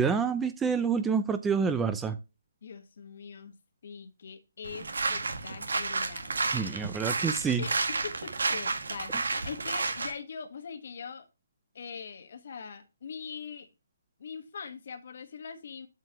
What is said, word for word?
¿Ya viste los últimos partidos del Barça? Dios mío, sí, qué espectacular. La verdad que sí. Total. Es que ya yo, vos sabés que yo, eh, o sea, mi, mi infancia, por decirlo así,